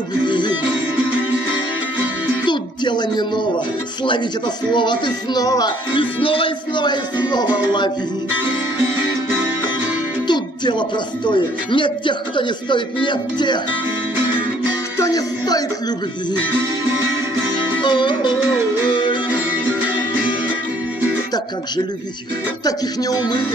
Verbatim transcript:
Тут дело не ново, словить это слово ты снова, и снова, и снова, и снова лови. Тут дело простое, нет тех, кто не стоит, нет тех, кто не стоит любви. О-о-о-о. Так как же любить их, таких неумытых?